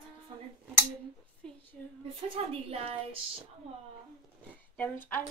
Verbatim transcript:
Von hinten geben. Wir füttern die gleich. Aber wir haben uns alle